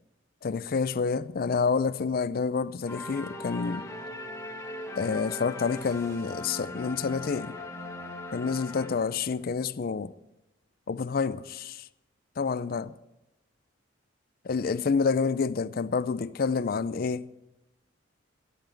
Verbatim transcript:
تاريخية شوية. يعني هقول لك فيلم أجنبي برضه تاريخي كان آه، اتفرجت عليه، كان س- من سنتين، كان نزل تلاتة وعشرين، كان اسمه اوبنهايمر. طبعا ده ال- الفيلم ده جميل جدا. كان برضو بيتكلم عن ايه،